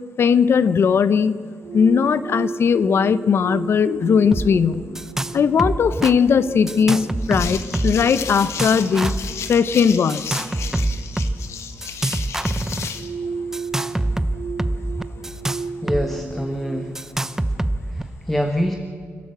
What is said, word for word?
painted glory, not as the white marble ruins we know. I want to feel the city's pride right after the Persian Wars. Yes, um, yeah, we